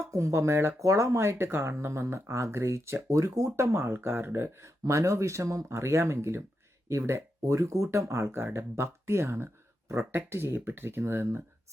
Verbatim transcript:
കുംഭമേള കുളമായിട്ട് കാണണമെന്ന് ആഗ്രഹിച്ച ഒരു കൂട്ടം ആൾക്കാരുടെ മനോവിഷമം അറിയാമെങ്കിലും ഇവിടെ ഒരു കൂട്ടം ആൾക്കാരുടെ ഭക്തിയാണ് പ്രൊട്ടക്റ്റ് ചെയ്യപ്പെട്ടിരിക്കുന്നതെന്ന്